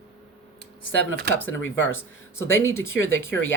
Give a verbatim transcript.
Seven of Cups in the reverse. So they need to cure their curiosity.